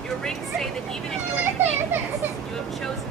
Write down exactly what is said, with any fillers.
Your rings say that even if you're uniqueness, you have chosen